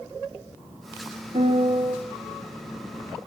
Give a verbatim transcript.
(no speech)